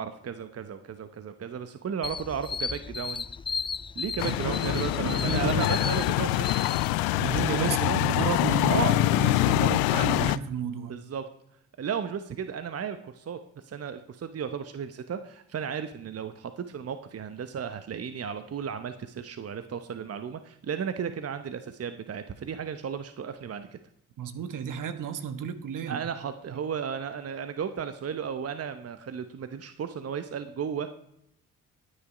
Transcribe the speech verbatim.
اعرف كذا وكذا وكذا وكذا وكذا، بس كل اللي اعرفه ده اعرفه كباك جراوند. ليه كباك جراوند؟ انا دلوقتي انا انا في الموضوع بالظبط. لا ومش بس كده، انا معايا الكورسات، بس انا الكورسات دي يعتبر شبه نسيتها، فانا عارف ان لو اتحطيت في الموقف يا هندسه هتلاقيني على طول عملت سيرش وعرفت اوصل للمعلومه، لان انا كده كده عندي الاساسيات بتاعتها، فدي حاجه ان شاء الله مش هتوقفني بعد كده. مظبوط، هي دي حياتنا اصلا طول الكليه. انا حط هو انا انا انا جاوبت على سؤاله، او انا ما خليته ما اديتوش فرصه ان هو يسال جوه